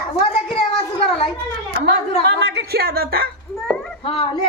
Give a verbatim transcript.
वो देखिए आवाज करा लाई अम्मा मामा के खिया देता हां ले